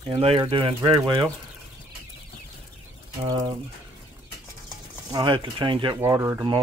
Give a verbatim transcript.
and they are doing very well. Um, I'll have to change that water tomorrow.